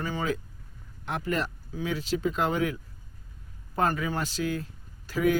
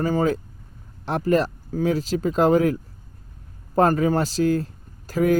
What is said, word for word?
त्यामुळे आपल्या मिरची पिकावरील पांढरी माशी, थ्री